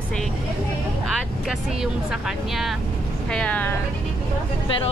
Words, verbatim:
Kasi, at kasi yung sa kanya. Kaya, pero